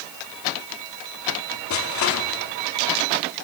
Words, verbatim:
(no speech)